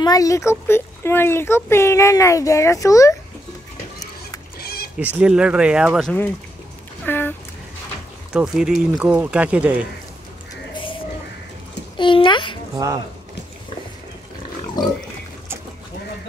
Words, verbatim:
मल्ली को मल्ली को पीने नहीं दे रसूल, इसलिए लड़ रहे हैं आपस में। हाँ। तो फिर इनको क्या किया जाए? इन्हें? हाँ।